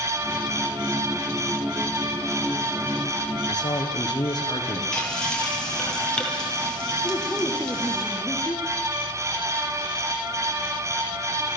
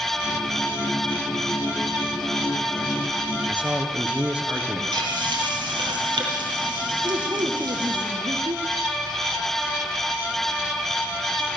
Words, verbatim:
I saw a genius argument.